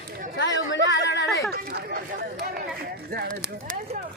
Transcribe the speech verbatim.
Saya menang, ada ada.